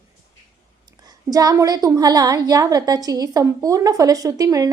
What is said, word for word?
ज्यामुळे तुम्हाला या व्रताची संपूर्ण फलश्रुती मिळणार